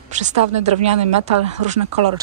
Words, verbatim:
przystawny, drewniany metal, różne kolory.